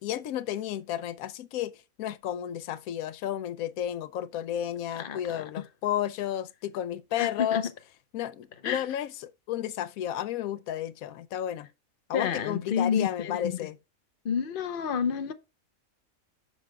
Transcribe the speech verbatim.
y antes no tenía internet, así que no es como un desafío. Yo me entretengo, corto leña, cuido los Ah. pollos, estoy con mis perros. No, no, no es un desafío. A mí me gusta, de hecho, está bueno. A vos te Ah, sí, es complicaría, me diferente. parece. No, no, no.